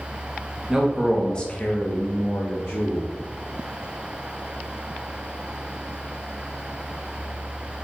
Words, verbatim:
No earl must carry the memorial jewel.